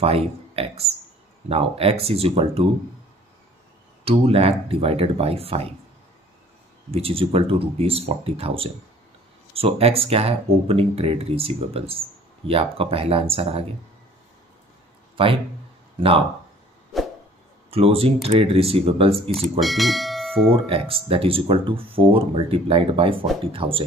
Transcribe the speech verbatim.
five x. Now x is equal to two lakh divided by five, which is equal to rupees forty thousand. So x क्या है? Opening trade receivables. ये आपका पहला answer आ गया. Fine. Now closing trade receivables is equal to four x, that is equal to four multiplied by forty thousand.